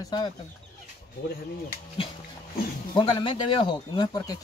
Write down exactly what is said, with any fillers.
¿Sabe? Pobres niños. Póngale mente, viejo, no es porque